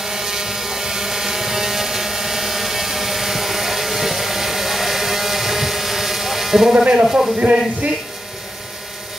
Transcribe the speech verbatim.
Secondo me la foto direi di sì.